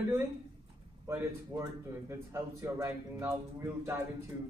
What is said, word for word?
doing, but it's worth doing. This helps your ranking. Now we'll dive into